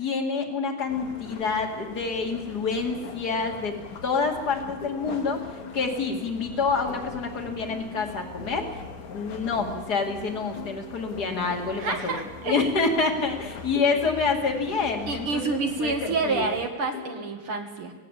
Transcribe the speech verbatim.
tiene una cantidad de influencias de todas partes del mundo que sí, si invito a una persona colombiana a mi casa a comer, no, o sea, dice, no, usted no es colombiana, algo le pasó. Y eso me hace bien. Y insuficiencia de arepas en la infancia.